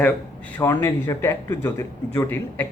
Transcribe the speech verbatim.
স্বর্ণের হিসাবটা একটু জটিল